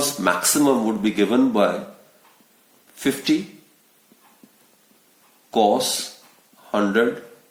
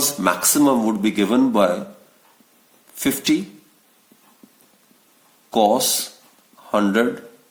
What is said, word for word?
maximum would be given by fifty cos one hundred